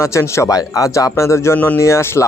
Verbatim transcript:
আছেন সবাই, আজ আপনাদের জন্য নিয়ে আসলাম